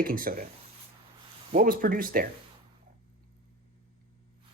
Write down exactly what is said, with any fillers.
baking soda. What was produced there?